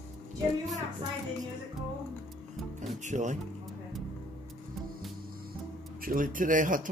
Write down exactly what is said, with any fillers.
Jim, you went outside, didn't you? Is it cold? Kind of chilly. Okay. Chilly today, hot tomorrow.